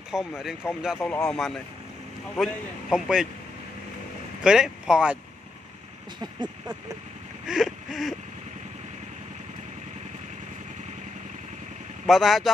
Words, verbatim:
thom riêng thom ra tao lo màn này thom pe cười đấy phò bà ta cho